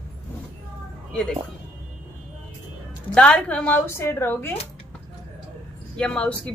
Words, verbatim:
ये देखो, dark mouse shade रहोगी या माउस की